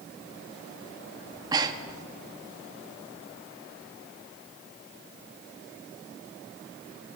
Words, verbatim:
(no speech)